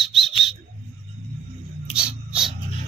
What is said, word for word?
(no speech)